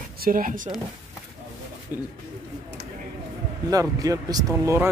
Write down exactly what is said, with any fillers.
سير حسن الارض ديال بيستون لوران